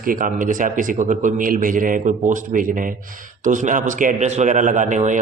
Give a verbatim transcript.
के काम में, जैसे आप किसी को अगर कोई मेल भेज रहे हैं, कोई पोस्ट भेज रहे हैं, तो उसमें आप उसके एड्रेस वगैरह लगाने हुए